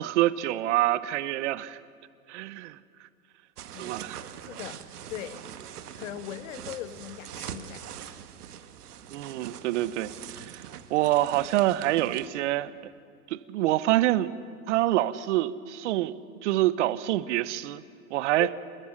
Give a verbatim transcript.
喝酒啊，看月亮。是的，对，可能文人都有这种雅兴在。嗯，对对对，我好像还有一些，对，我发现他老是送，就是搞送别诗，我还